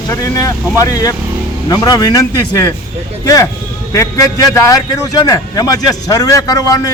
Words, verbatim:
કરીને અમારી એક નમ્ર વિનંતી છે કે પેકેજ જે જાહેર કર્યું છે ને એમાં જે સર્વે કરવાની